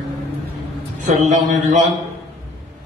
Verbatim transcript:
Settle down, everyone.